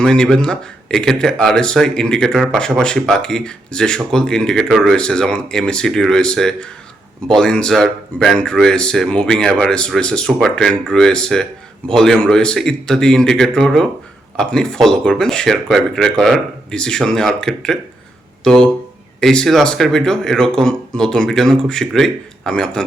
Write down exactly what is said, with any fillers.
নেবেন না। এক্ষেত্রে আরএসআই ইন্ডিকেটরের পাশাপাশি বাকি যে সকল ইন্ডিকেটর রয়েছে, যেমন এমএসিডি রয়েছে, বলিঞ্জার ব্যান্ড রয়েছে, মুভিং অ্যাভারেজ রয়েছে, সুপার ট্রেন্ড রয়েছে, ভলিউম রয়েছে ইত্যাদি ইন্ডিকেটরও আপনি ফলো করবেন শেয়ার ক্রয় বিক্রয় করার ডিসিশন নেওয়ার ক্ষেত্রে। তো এই ছিল আজকের ভিডিও। এরকম নতুন ভিডিও নিয়ে খুব শীঘ্রই আমি আপনাদের